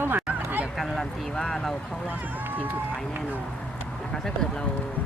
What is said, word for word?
เข้ามาอยากการันตีว่าเราเข้ารอบสิบหกทีมสุดท้ายแน่นอนนะคะถ้าเกิดเรา